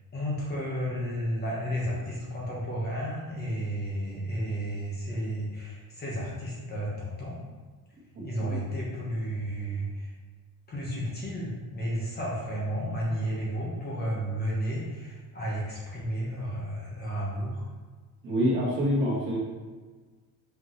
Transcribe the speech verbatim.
Entre, heu, la les artistes contemporains et et ces ces artistes, heu, d'antan, ils ont OK. été plus plus subtils, mais ils savent vraiment manier les mots pour, heu, mener à exprimer leur, heu, leur amour. Oui, absolument, absolument.